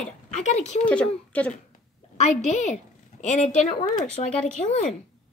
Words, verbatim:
I gotta kill him. Catch him. Catch him. I did. And it didn't work, so I gotta kill him.